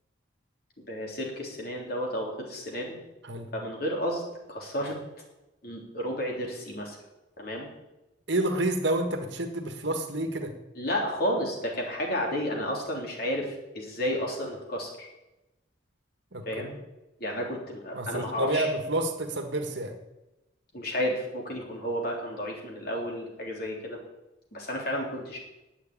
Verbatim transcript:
بسلك السنان دوت أو خيط السنان. حلو. فمن غير قصد كسرت ربع ضرسي مثلا. تمام. ايه الغيظ ده وانت بتشد بالفلوس ليه كده؟ لا خالص، ده كان حاجة عادية، أنا أصلا مش عارف إزاي أصلا اتكسر. فاهم؟ اوكي. يعني أنا كنت اصل أنا مش معرفش. طبيعي بالفلوس تكسر ضرس يعني. مش عارف، ممكن يكون هو بقى كان ضعيف من الأول، حاجة زي كده. بس أنا فعلا ما كنتش